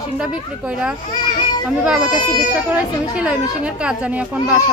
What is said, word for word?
মেশিনটা বিক্রি কইরা আমি বাবাকে চিকিৎসা করাইছি আমি সেলাই মেশিনের কাজ জানি এখন বাসা